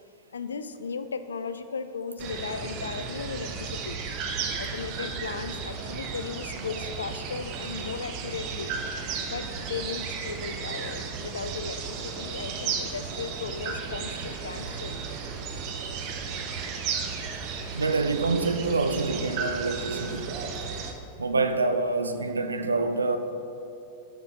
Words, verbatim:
And these new technological tools rely entirely on experience. Automated plants actually produce goods faster and more accurately, but they need human power. Without electricity, I think even good progress comes with transformation. But everyone sector also depend on electricity. Mobile towers, internet router,